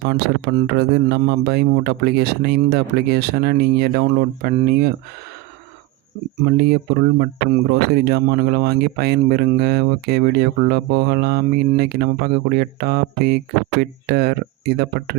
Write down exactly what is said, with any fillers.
Sponsor பண்ணுறது நம்ம பைமோட் அப்ளிகேஷனை. இந்த அப்ளிகேஷனை நீங்கள் டவுன்லோட் பண்ணி மளிகை பொருள் மற்றும் க்ரோசரி ஜாமான்களை வாங்கி பயன்பெறுங்க. ஓகே, வீடியோக்குள்ளே போகலாம். இன்றைக்கி நம்ம பார்க்கக்கூடிய டாபிக் ட்விட்டர். இதை பற்றி